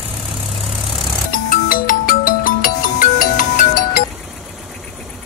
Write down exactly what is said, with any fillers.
(no speech)